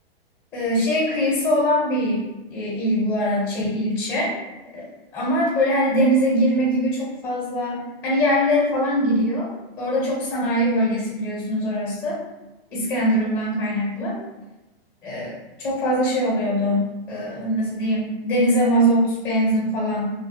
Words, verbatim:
Ee, şey kıyısı olan bir e, il bu arada, şey ilçe. Ama böyle hani denize girme gibi çok fazla, hani yerliler falan giriyor. Orada çok sanayi bölgesi, biliyorsunuz orası. İskenderun'dan kaynaklı. Ee, çok fazla şey oluyordu. Ee, nasıl diyeyim? Denize mazot, benzin falan